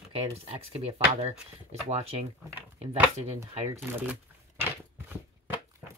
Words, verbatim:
Okay, this ex could be a father, is watching, invested in, hired somebody.